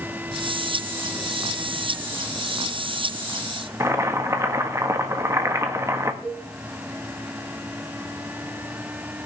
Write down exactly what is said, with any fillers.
(no speech)